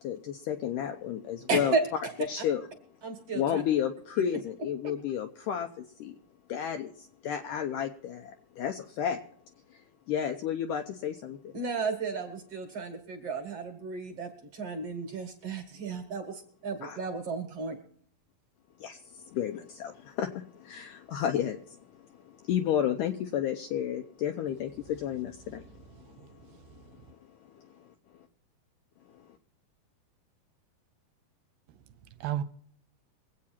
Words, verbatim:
to, to second that one as well. Partnership I'm still won't be a prison. It will be a prophecy. That is, that I like that. That's a fact. Yes, were you about to say something? No, I said I was still trying to figure out how to breathe after trying to ingest that. Yeah, that was that was, ah. that was on point. Yes, very much so. Oh, yes. Immortal, thank you for that share. Definitely thank you for joining us today. Um.